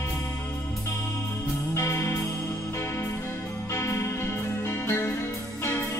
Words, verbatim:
(no speech)